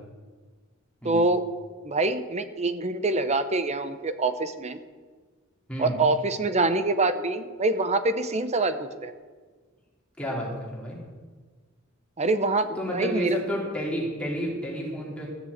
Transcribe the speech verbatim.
तो हम्म। भाई मैं एक घंटे लगा के गया उनके ऑफिस में, और हम्म। ऑफिस में जाने के बाद भी भाई वहां पे भी सेम सवाल पूछ रहे हैं। क्या बात कर रहे हो भाई? अरे वहां तो भाई मतलब ये मेरे सब तो टेली टेली टेलीफोन पे